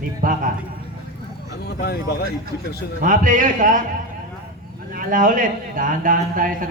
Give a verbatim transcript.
Nimbaka. Ano nga pa Nimbaka? Mga players ha, alaala ulit, dahan-dahan tayo sa